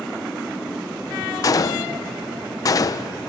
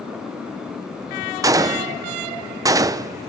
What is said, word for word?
(no speech)